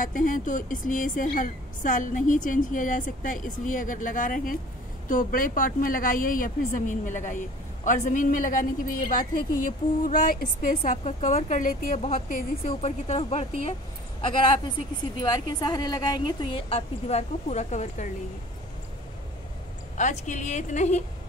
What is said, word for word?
आते हैं, तो इसलिए इसे हर साल नहीं चेंज किया जा सकता। इसलिए अगर लगा रहे हैं तो बड़े पॉट में लगाइए या फिर ज़मीन में लगाइए। और ज़मीन में लगाने की भी ये बात है कि ये पूरा स्पेस आपका कवर कर लेती है, बहुत तेज़ी से ऊपर की तरफ बढ़ती है। अगर आप इसे किसी दीवार के सहारे लगाएंगे तो ये आपकी दीवार को पूरा कवर कर लेगी। आज के लिए इतना ही।